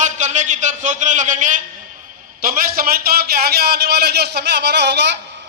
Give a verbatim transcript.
करने की तरफ सोचने लगेंगे तो मैं समझता हूं कि आगे आने वाला जो समय हमारा होगा